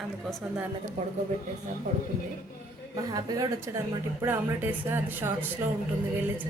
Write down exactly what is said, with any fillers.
అందుకోసం దాన్ని అయితే పడుకోబెట్టేసాం, పడుకుంది. మా హ్యాపీగా వచ్చాడు అనమాట. ఇప్పుడు ఆమ్లెట్ వేసా, అది షార్ట్స్లో ఉంటుంది వెళ్ళి